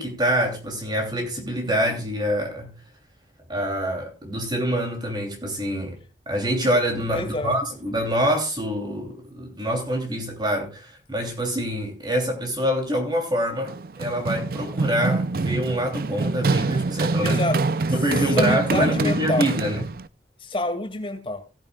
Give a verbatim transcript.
que tá, tipo assim, a flexibilidade e a, a- do ser humano também, tipo assim, a gente olha do, no- Pois do é. nosso, da nosso, do nosso ponto de vista, claro, mas tipo assim, essa pessoa, ela, de alguma forma, ela vai procurar ver um lado bom da vida, tipo assim, pelo menos Exato. eu perdi o braço, mas não Sanidade perdi a mental. vida, né? Saúde mental.